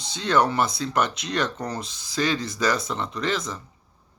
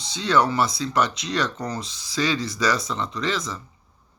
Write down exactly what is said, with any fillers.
uma simpatia com os seres dessa natureza?